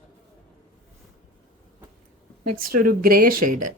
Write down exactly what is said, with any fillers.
Next ഒരു grey shade.